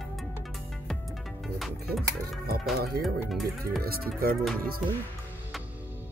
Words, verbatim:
Okay, so there's a pop out here where you can get to your S D card really easily.